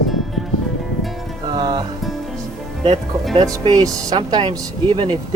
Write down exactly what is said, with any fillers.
uh, that that space sometimes, even if